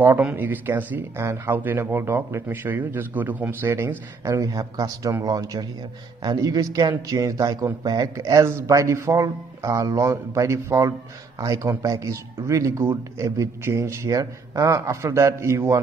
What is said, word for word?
bottom, you guys can see. And how to enable dock, let me show you. Just go to home settings and we have custom launcher here, and you guys can change the icon pack. As by default uh, by default icon pack is really good, a bit change here. Uh, after that, you want